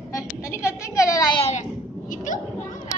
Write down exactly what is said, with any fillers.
Tadi katanya nggak ada layarnya. Itu